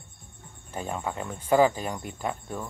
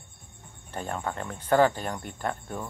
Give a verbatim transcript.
Ada yang pakai mixer, ada yang tidak itu.